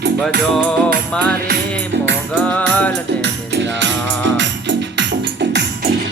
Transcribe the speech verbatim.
બધો મારી મોગલ ને